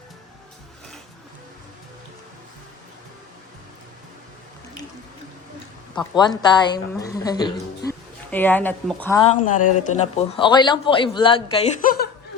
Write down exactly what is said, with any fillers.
Pakwan time. Ayan, at mukhang naririto na po. Okay lang po i-vlog kayo.